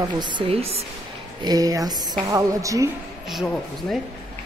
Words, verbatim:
Para vocês é a sala de jogos, né?